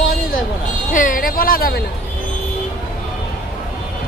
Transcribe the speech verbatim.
হ্যাঁ, এটা বলা যাবে না।